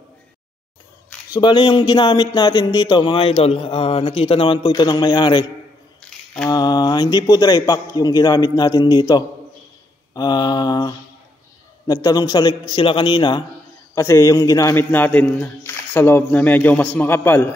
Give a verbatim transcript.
So bali yung ginamit natin dito mga idol, uh, nakita naman po ito ng may-ari. Uh, hindi po dry pack yung ginamit natin dito. Uh, nagtanong sila kanina kasi yung ginamit natin sa loob na medyo mas makapal